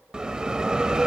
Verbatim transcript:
(no speech)